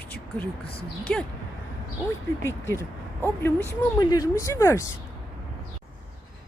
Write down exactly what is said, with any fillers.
Küçük kara kızım gel. Oy bebeklerim. Ablamız mamalarımızı versin.